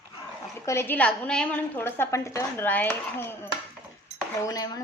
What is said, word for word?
आपली कलेजी लागू नये म्हणून थोडंसं आपण त्याच्यावर ड्राय होऊ नये म्हणून